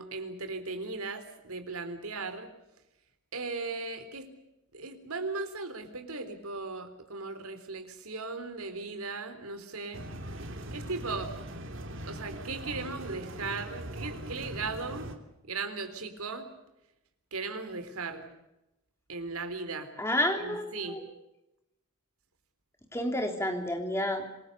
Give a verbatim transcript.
entretenidas de plantear, eh, que van más al respecto de tipo, como reflexión de vida, no sé, es tipo, o sea, ¿qué queremos dejar? ¿Qué, qué legado, grande o chico, queremos dejar en la vida? Ah, sí. Qué interesante, amiga.